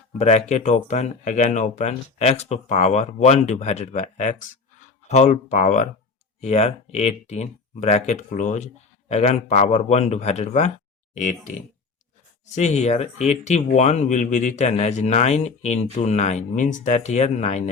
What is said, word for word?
bracket open, again open, x power one divided by x whole power here eighteen, bracket close, again power one divided by eighteen. See here eighty-one will be written as nine into nine, means that here nine